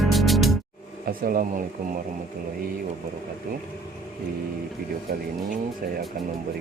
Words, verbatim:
Assalamualaikum warahmatullahi wabarakatuh. Di video kali ini saya akan memberi